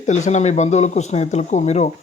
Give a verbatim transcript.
తెలిసిన మీ బంధువులకు స్నేహితులకు మీరు